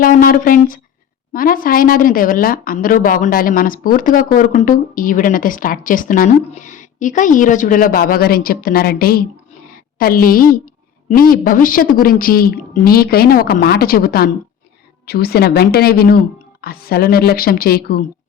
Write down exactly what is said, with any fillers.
ఎలా ఉన్నారు ఫ్రెండ్స్? మన సాయినాథుని దయ వల్ల అందరూ బాగుండాలి మనస్ఫూర్తిగా కోరుకుంటూ ఈ వీడియోని అయితే స్టార్ట్ చేస్తున్నాను. ఇక ఈరోజు వీడియోలో బాబాగారు ఏం చెప్తున్నారంటే, తల్లి నీ భవిష్యత్తు గురించి నీకైనా ఒక మాట చెబుతాను, చూసిన వెంటనే విను, అస్సలు నిర్లక్ష్యం చేయకు.